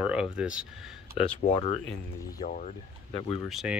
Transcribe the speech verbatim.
of this this water in the yard that we were seeing.